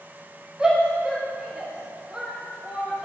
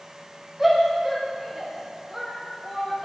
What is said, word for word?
Fix the latest word for